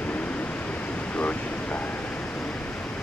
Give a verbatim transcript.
Goodbye.